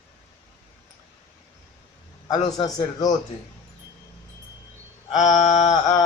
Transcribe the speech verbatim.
a los sacerdotes, a,